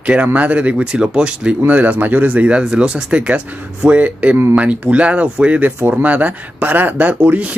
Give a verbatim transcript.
que era madre de Huitzilopochtli, una de las mayores deidades de los aztecas, fue eh, manipulada o fue deformada para dar origen